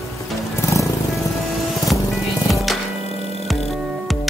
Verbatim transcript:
जी जी